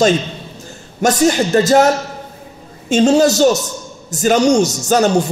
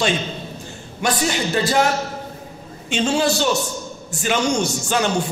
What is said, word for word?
طيب مسيح الدجال intumwa zose ziramuzi zanamuvuga